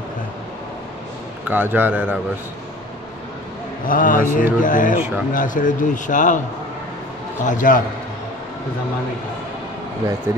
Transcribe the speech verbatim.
काजा रह रहा बस। हाँ नासिरुद्दीन शाह, नासिरुद्दीन शाह काजार ज़माने का बेहतरीन।